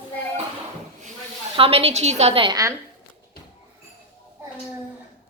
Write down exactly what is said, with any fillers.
How many cheese are there, Anne? Uh,